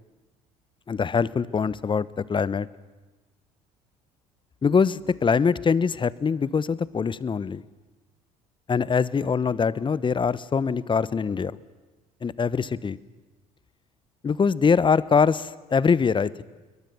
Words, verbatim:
and the helpful points about the climate, because the climate change is happening because of the pollution only. And as we all know that you know there are so many cars in India, in every city, because there are cars everywhere, I think.